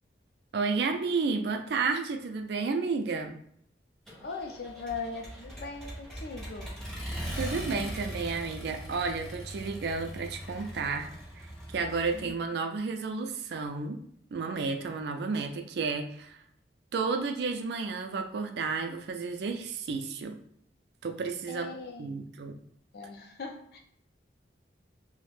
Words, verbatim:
Oi, Gabi, boa tarde, tudo bem, amiga? Oi, Giovana, tudo bem contigo? Tudo bem também, amiga. Olha, eu tô te ligando para te contar que agora eu tenho uma nova resolução, uma meta, uma nova meta, que é todo dia de manhã eu vou acordar e vou fazer exercício. Tô precisando Eita, muito.